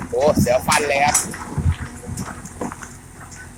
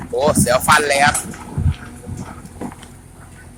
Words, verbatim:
โอ้เสียวฟันเลยครับ